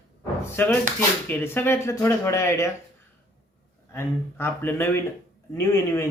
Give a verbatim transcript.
सगळंच चेंज केले, सगळ्यातल्या थोड्या थोड्या आयडिया आणि आपलं नवीन न्यू इन्व्हेंशन